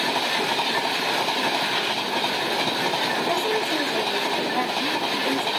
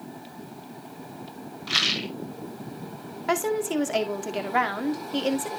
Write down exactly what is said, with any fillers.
As soon as he was able to get round, he instantly